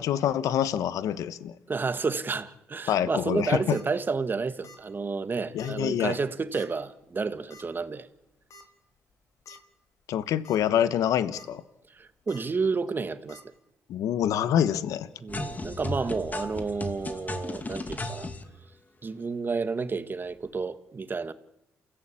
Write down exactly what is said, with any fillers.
長さんと話したのは初めてですね。あ、そうですか。はい、まあ、そんなあれですよ、大したもんじゃないですよ。あのね、いやいやいやあの会社作っちゃえば誰でも社長なんで。じゃあ結構やられて長いんですか？もうじゅうろくねんやってますね。おお、長いですね。うん、なんかまあもう、あのー、なんていうのかな、自分がやらなきゃいけないことみたいな